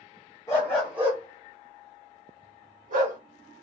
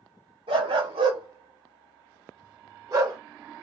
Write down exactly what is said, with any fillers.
(no speech)